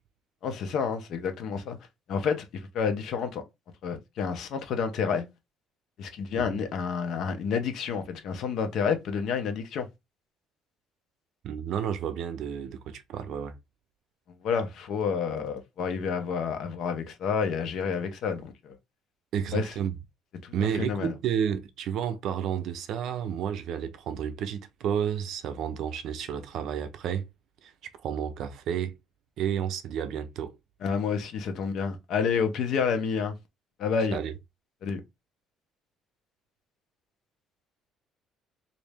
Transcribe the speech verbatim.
Non, c'est ça, hein, c'est exactement ça. Et en fait, il faut faire la différence en- entre ce qui est un centre d'intérêt et ce qui devient un- un- un- une addiction, en fait. Parce qu'un centre d'intérêt peut devenir une addiction. Hmm. Non, non, je vois bien de, de quoi tu parles, ouais, ouais. Donc voilà, faut, euh, faut arriver à voir, à voir avec ça et à gérer avec ça. Donc, euh, ouais, c'est Exactement. c'est tout un Mais écoute, phénomène. euh, tu vois, en parlant de ça, moi, je vais aller prendre une petite pause avant d'enchaîner sur le travail après. Je prends mon café et on se dit à bientôt. Ah, moi aussi, ça tombe bien. Allez, au plaisir, l'ami, hein. Bye bye. Salut. Salut.